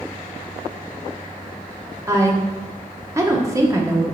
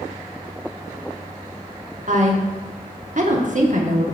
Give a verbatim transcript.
I, I don't think I know